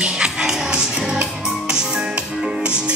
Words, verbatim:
(no speech)